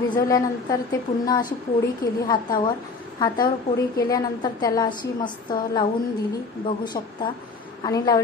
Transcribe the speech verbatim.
भिजवल्यानंतर ते पुन्हा अशी पोळी केली हातावर हातावर पोळी केल्यानंतर त्याला अशी मस्त लावून दिली, बघू शकता. आणि